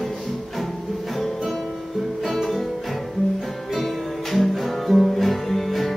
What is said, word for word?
(no speech)